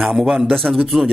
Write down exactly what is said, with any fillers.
nta mubano udasanzwe tuzongera